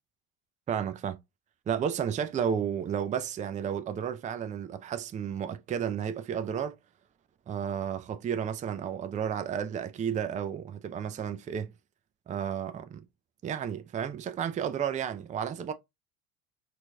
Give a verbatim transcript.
فاهمك فاهم. لا بص، انا شايف لو لو بس يعني لو الاضرار فعلا الابحاث مؤكده ان هيبقى في اضرار آه خطيره مثلا، او اضرار على الاقل اكيده، او هتبقى مثلا في ايه آه يعني فاهم، بشكل عام في اضرار يعني، وعلى حسب